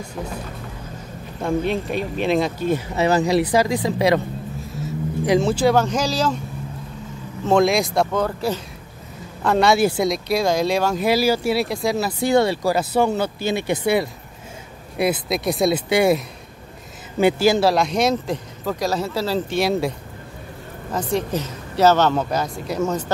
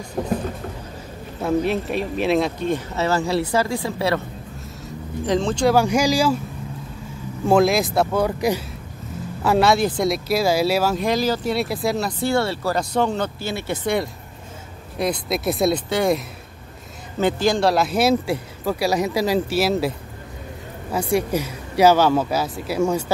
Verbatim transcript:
También que ellos vienen aquí a evangelizar, dicen, pero el mucho evangelio molesta porque a nadie se le queda. El evangelio tiene que ser nacido del corazón, no tiene que ser este, que se le esté metiendo a la gente, porque la gente no entiende. Así que ya vamos, así que hemos estado